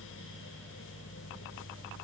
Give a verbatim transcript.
(no speech)